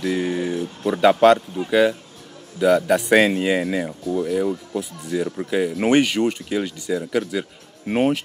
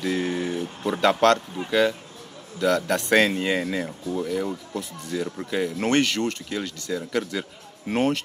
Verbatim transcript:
de, por da parte do que da, da C N E, né? É o que posso dizer, porque não é justo que eles disseram, quer dizer, nós